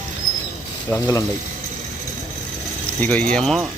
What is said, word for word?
రంగులు ఉన్నాయి. ఇక ఏమో